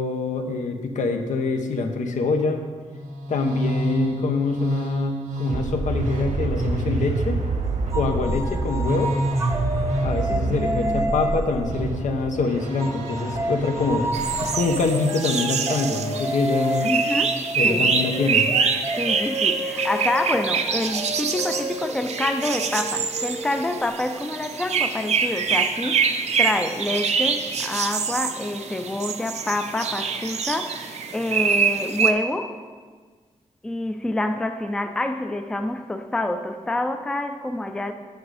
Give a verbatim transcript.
eh, picadito de cilantro y cebolla. También comemos una, como una sopa ligera que hacemos en leche o agua leche con huevo. A veces se le echa papa, también se le echa cebolla y cilantro. Entonces es otra como, es como un caldito también bastante. Uh-huh. Sí, sí, sí. Acá, bueno, el típico típico es el caldo de papa. El caldo de papa es como la changua, parecido. O sea, aquí trae leche, agua, eh, cebolla, papa, pastusa, eh, huevo y cilantro al final. Ay, si le echamos tostado. Tostado acá es como allá